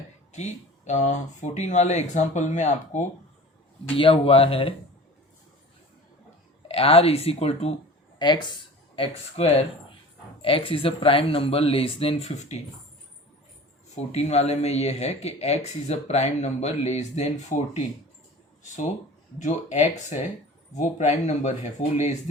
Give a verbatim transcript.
कि फोर्टीन वाले एग्जाम्पल में आपको दिया हुआ है are is equal to x x square, x is a prime number less than fifteen. Fourteen वाले में ये है कि x is a prime number less than fourteen. सो जो x है वो प्राइम नंबर है, वो लेस